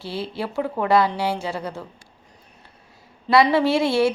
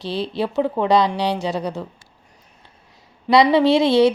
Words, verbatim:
కి ఎప్పుడు కూడా అన్యాయం జరగదు. నన్ను మీరు ఏది